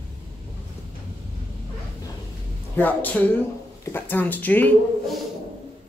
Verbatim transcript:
You're up two, get back down to G.